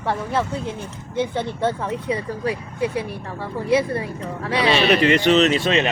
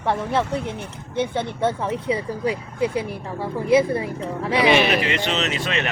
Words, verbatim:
把荣耀归给你，愿神你得着一切的尊贵。谢谢你，祷告奉耶稣的名求，阿们。那主耶稣，你说有两